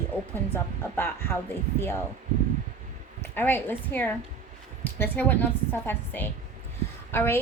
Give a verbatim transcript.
opens up about how they feel. All right, let's hear let's hear what North and South have to say. All right.